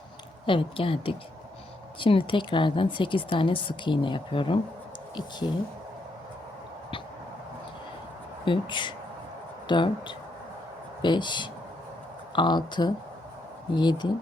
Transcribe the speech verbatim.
Evet, geldik. Şimdi tekrardan sekiz tane sık iğne yapıyorum. iki üç dört beş altı yedi